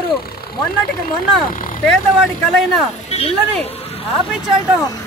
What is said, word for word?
మొన్నటికి మొన్న పేదవాడి కలైన ఇళ్ళని ఆపించేయటం